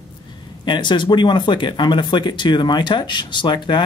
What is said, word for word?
And it says, where do you want to flick it? I'm going to flick it to the My Touch, select that.